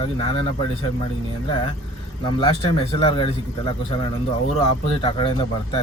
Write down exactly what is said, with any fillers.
ಹಾಗಾಗಿ ನಾನೇನಪ್ಪ ಡಿಸೈಡ್ ಮಾಡಿದ್ದೀನಿ ಅಂದರೆ ನಮ್ಮ last time S L R ಗಾಡಿ ಸಿಕ್ಕಿತ್ತಲ್ಲ ಕುಶಾಲಣ್ಣಂದು, ಅವರು ಆಪೋಸಿಟ್ ಆ ಕಡೆಯಿಂದ ಬರ್ತಾ